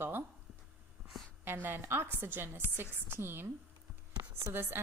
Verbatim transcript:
and then oxygen is sixteen. So this